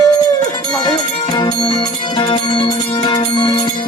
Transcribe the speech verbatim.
(no speech)